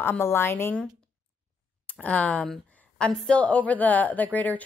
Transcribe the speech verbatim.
I'm aligning. Um, I'm still over the, the greater